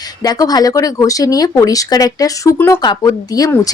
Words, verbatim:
দেখো ভালো করে ঘষে নিয়ে পরিষ্কার একটা শুকনো কাপড় দিয়ে মুছে